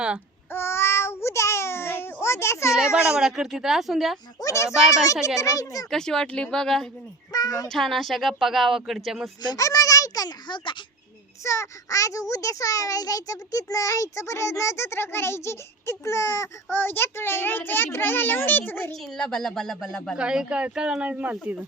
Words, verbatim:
तिला बडा बडा करते तर असून द्या. बाय बाय सगळ्यांना. कशी वाटली बघा छान अशा गप्पा गावाकडच्या मस्त. आज उद्या सोयावेळी जायचं तिथनं राहायचं परत जत्रा करायची तिथनं यात्रा राहायचं यात्रा झाल्यावर यायचं घरी. काय काय कळलं नाही मला तिथं.